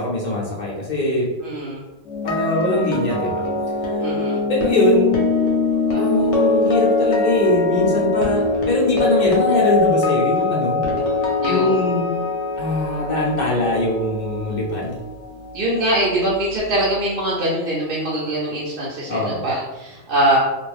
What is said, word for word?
Kami sumasakay kasi, Mm. ah, walang linya, 'di ba? Mm. Pero yun, ang hirap talaga, eh, minsan pa pero hindi pa nangyari nangyari na ba sa'yo yung ano, yung, Yung ah, naantala yung lipad? Yun nga, eh, 'di ba minsan talaga may mga gano'n, eh, na may mga gano'ng instances, eh, na Oo. parang, ah